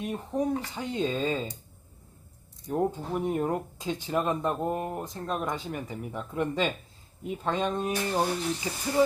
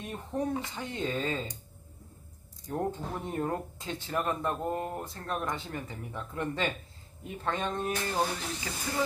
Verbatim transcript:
이 홈 사이에 이 부분이 이렇게 지나간다고 생각을 하시면 됩니다. 그런데 이 방향이 이렇게 틀어